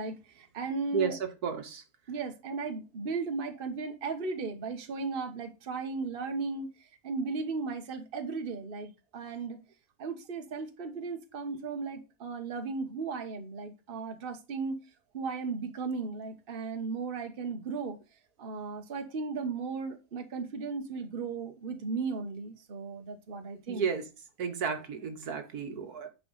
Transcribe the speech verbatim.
like. And Yes, of course. yes, and I build my confidence every day by showing up, like trying, learning, and believing myself every day. Like, and I would say self confidence come from like uh, loving who I am, like uh, trusting who I am becoming, like, and more I can grow. Uh, so I think the more my confidence will grow with me only. So that's what I think. Yes, exactly, exactly.